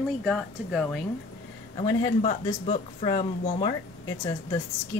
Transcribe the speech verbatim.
Got to going. I went ahead and bought this book from Walmart. It's a the Skinny